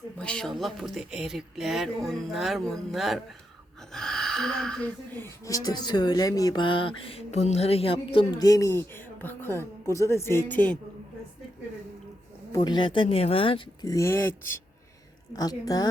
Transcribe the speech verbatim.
Maşallah burada erikler, onlar bunlar. Allah. İşte söylemeyeyim ha. Bunları yaptım demeyi. Bakın burada da zeytin. Buralarda ne var? Güveç. Altta